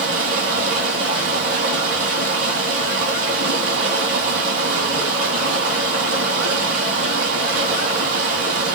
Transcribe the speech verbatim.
(no speech)